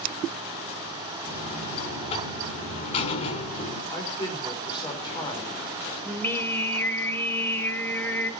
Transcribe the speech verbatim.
I've been here for some time.